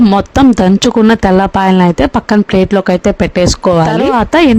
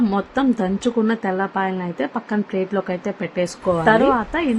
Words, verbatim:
మొత్తం దంచుకున్న తెల్లపాయలను అయితే పక్కన ప్లేట్లోకి అయితే పెట్టేసుకోవాలి. తర్వాత